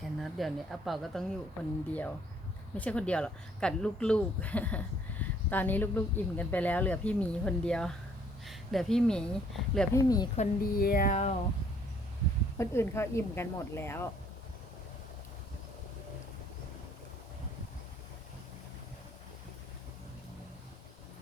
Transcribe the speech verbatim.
เห็นนะเดี๋ยวนี้อาเป่าก็ต้องอยู่คนเดียวไม่ใช่คนเดียวหรอกกับลูกๆ ตอนนี้ลูกๆอิ่มกันไปแล้วเหลือพี่หมีคนเดียวเหลือพี่หมีเหลือพี่หมีคนเดียวคนอื่นเขาอิ่มกันหมดแล้ว